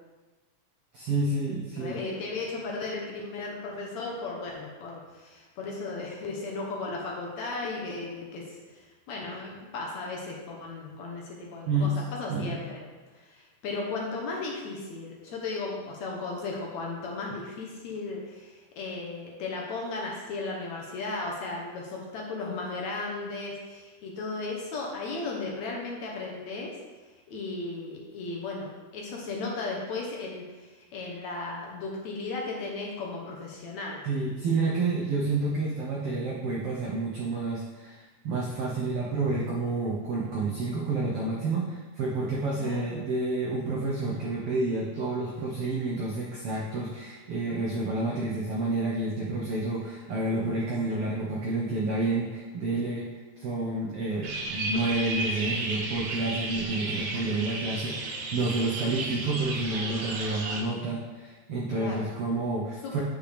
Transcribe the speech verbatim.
Sì, sì, sì. Rebe- te había hecho perder el primer profesor por, bueno, por, por eso de, de ese enojo con la facultad y que, que es, bueno, pasa a veces con, con ese tipo de cosas, Mm, pasa mm, siempre. Pero cuanto más difícil, yo te digo, o sea, un consejo, cuanto más difícil eh, te la pongan así en la universidad, o sea, los obstáculos más grandes y todo eso, ahí es donde realmente aprendes y, y bueno, eso se nota después en, en la ductilidad que tenés como profesional. sí, sí, mira que yo siento que esta materia la puede pasar mucho más, más fácil y la aprobé como con, con cinco con la nota máxima, fue porque pasé Claro. de un profesor que me pedía todos los procedimientos exactos, eh, resuelva las materias de esta manera, que este proceso, hágalo por el camino largo para que lo entienda bien, dele, son eh, nueve, diez ejercicios por clase que me tiene que responder en la clase, no se los califico, pero si no me los dan de baja nota, entonces es Claro. como... Fue,